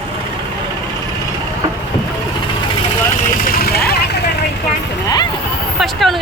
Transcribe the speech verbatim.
first ಅವ್ನಿಗೆ